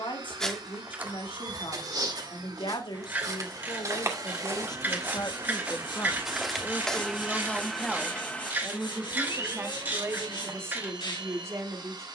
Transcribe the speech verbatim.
wide skirt reached to my shoe top, and the gathers to its full waist had raised to a sharp peak in front, illustrating Wilhelm Tell, and with the piece attached relating to the series as we examined each